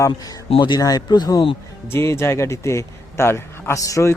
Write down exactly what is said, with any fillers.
মদিনায় প্রথম যে জায়গাটিতে তার আশ্রয়